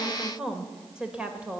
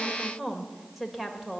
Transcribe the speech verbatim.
from home, said Capitol.